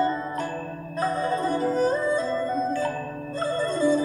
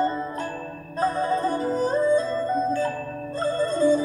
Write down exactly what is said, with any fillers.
(no speech)